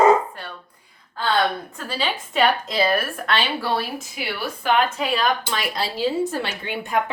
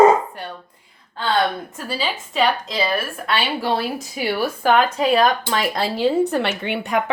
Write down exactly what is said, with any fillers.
So, um, so the next step is I am going to saute up my onions and my green pepper.